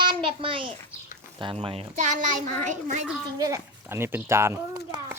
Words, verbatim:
จานแบบใหม่จานใหม่ครับจานลายไม้ไม้จริงๆด้วยแหละอันนี้เป็นจาน